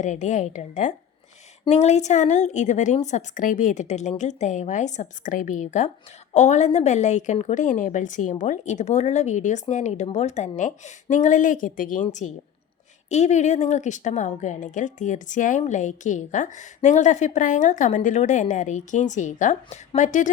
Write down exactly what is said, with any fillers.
Ready ആയിട്ടുണ്ട്. നിങ്ങൾ ഈ ചാനൽ ഇതുവരെയും സബ്സ്ക്രൈബ് ചെയ്തിട്ടില്ലെങ്കിൽ ദയവായി സബ്സ്ക്രൈബ് ചെയ്യുക. ഓൾ എന്ന ബെല്ലൈക്കൺ കൂടി എനേബിൾ ചെയ്യുമ്പോൾ ഇതുപോലുള്ള വീഡിയോസ് ഞാൻ ഇടുമ്പോൾ തന്നെ നിങ്ങളിലേക്ക് എത്തുകയും ചെയ്യും. ഈ വീഡിയോ നിങ്ങൾക്ക് ഇഷ്ടമാവുകയാണെങ്കിൽ തീർച്ചയായും ലൈക്ക് ചെയ്യുക. നിങ്ങളുടെ അഭിപ്രായങ്ങൾ കമൻറ്റിലൂടെ എന്നെ അറിയിക്കുകയും ചെയ്യുക. മറ്റൊരു